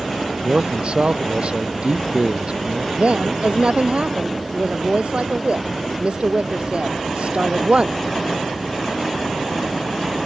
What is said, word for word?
North and South of us are deep bridges, Pam. Then, as nothing happened, with a voice like a whip, Mister Wicker said, "Start at once."